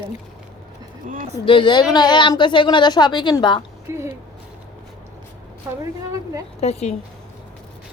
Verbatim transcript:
যেগুলো আমাকে সেগুলো সবই কিনবা কি